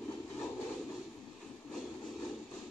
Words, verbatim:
(no speech)